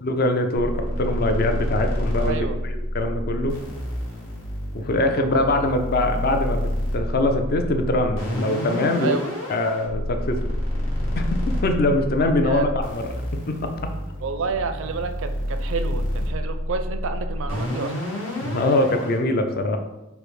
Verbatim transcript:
كله قال لي دور اكتر المراجعات بتاعتهم بقى ايوه والكلام ده كله. وفي الاخر بقى بعد ما تبع- بعد ما بتخلص التيست بترن، لو تمام ايوه بيبقى سكسسفول لو مش تمام بينور لك يا احمر والله يا خلي بالك، كانت كانت حلوه كانت حلوه كويس ان انت عندك المعلومات دي اصلا. اه كانت جميله بصراحه.